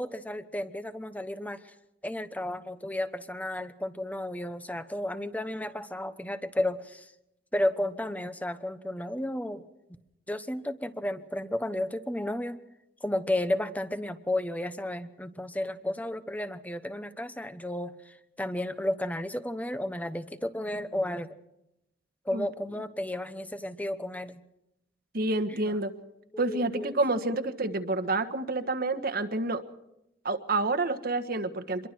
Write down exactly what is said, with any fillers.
te sale, te empieza como a salir mal en el trabajo, tu vida personal, con tu novio, o sea, todo. A mí también me ha pasado, fíjate, pero, pero contame, o sea, con tu novio, yo siento que, por, em- por ejemplo, cuando yo estoy con mi novio, como que él es bastante mi apoyo, ya sabes. Entonces, las cosas o los problemas que yo tengo en la casa, yo también los canalizo con él o me las desquito con él o algo. ¿Cómo, cómo te llevas en ese sentido con él? Sí, entiendo. Pues fíjate que como siento que estoy desbordada completamente, antes no, a- ahora lo estoy haciendo porque antes